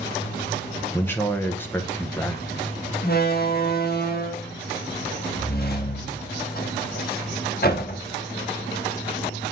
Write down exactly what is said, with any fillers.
When shall I expect you back?